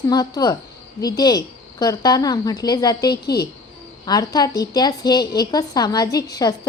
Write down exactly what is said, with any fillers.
महत्त्व विधेय करताना म्हटले जाते की अर्थात इतिहास हे एकच सामाजिक शास्त्र